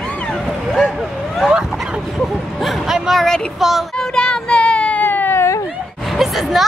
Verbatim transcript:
I'm already falling. Go down there! This is not